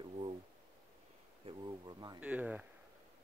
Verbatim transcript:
it will, it will remain. Yeah.